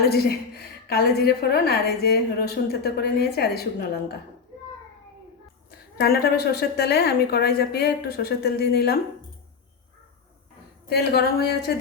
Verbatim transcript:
কালো জিরে কালো জিরে ফোড়ন আর এই যে রসুন থেতো করে নিয়েছি আর এই শুকনো লঙ্কা। রান্নাটা হবে সর্ষের তেলে। আমি কড়াই চাপিয়ে একটু সর্ষের তেল দিয়ে নিলাম। তেল গরম হয়ে আছে।